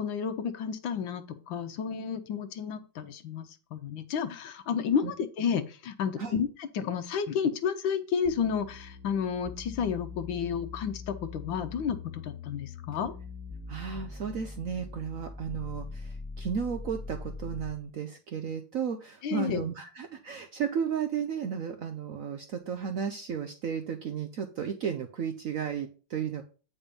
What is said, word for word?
この喜び感じたいなとか、そういう気持ちになったりしますからね。じゃあ、あの、今まうん。でで、あの、はい。今までっていうか、ま、最近一番最近、その、あの、小さい喜びを感じたことはどんなことだったんですか？ああ、そうですね。これは、あの、昨日起こったことなんですけれど、ま、あの、ええ。職場でね、なうあの、人と話をしている時に、ちょっと意見の食い違いというの